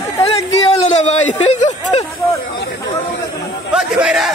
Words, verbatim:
কি হলো রে ভাই?